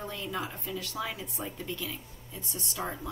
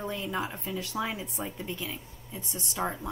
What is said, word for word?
Really not a finish line, it's like the beginning. It's a start line.